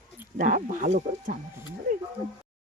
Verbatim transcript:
না ভালো করে চান